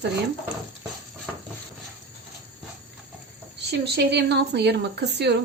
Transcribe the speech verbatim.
Sarayım. Şimdi şehriyemin altını yarıma kısıyorum.